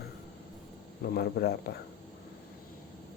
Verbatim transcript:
nomor berapa.